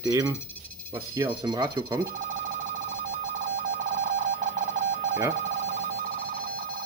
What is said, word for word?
dem, was hier aus dem Radio kommt. Ja.